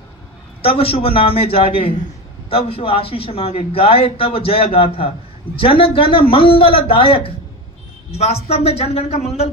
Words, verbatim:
तब शुभ नामे जागे, तब शुभ आशीष मांगे, गाए तब जय गाथा, जन गण मंगल दायक। वास्तव में जनगण का मंगल